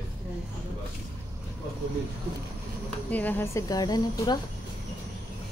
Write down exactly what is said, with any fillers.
ये बाहर से गार्डन है पूरा।